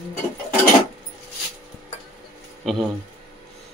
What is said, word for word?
Mm-hmm.